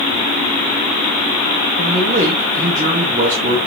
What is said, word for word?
In the lake, he journeyed westward